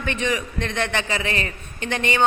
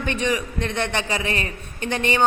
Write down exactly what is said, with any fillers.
पे जो निर्दयता कर रहे हैं इन द नेम